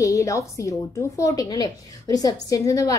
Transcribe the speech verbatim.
Scale of zero to fourteen അല്ലേ. ഒരു substance എന്ന്